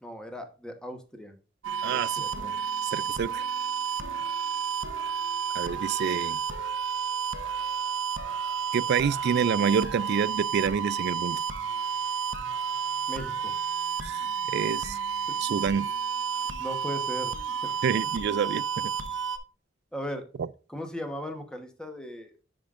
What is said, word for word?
No, era de Austria. Ah, sí. Cerca, cerca. A ver, dice... ¿Qué país tiene la mayor cantidad de pirámides en el mundo? México. Es Sudán. No puede ser. Y yo sabía. A ver, ¿cómo se llamaba el vocalista de